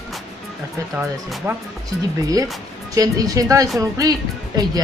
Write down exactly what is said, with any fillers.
Aspettate se qua si D B E, centrale solo clic e